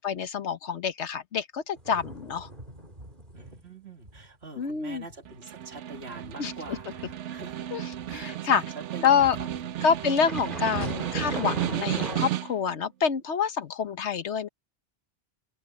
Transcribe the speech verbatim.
ไปในสมองของเด็กอะค่ะ เด็กก็จะจำเนาะ อืม เออ อืคุณแม่ม น่าจะเป็นสัญชาตญาณมากกว่า คส่ัะ ญชาตญก็ าณแบบ ก็เป็นเรื่องของการคาดหวังในครอบครัวเนาะ เป็นเพราะว่าสังคมไทยด้วย